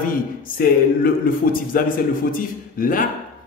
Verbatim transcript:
c'est le, le fautif, Xavier c'est le fautif, là,